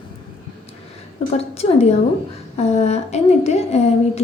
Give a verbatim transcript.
കുറച്ച് മതിയാവും. എന്നിട്ട് വീട്ടിൽ